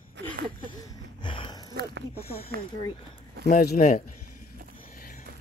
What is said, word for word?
Look, people go for a drink. Imagine that.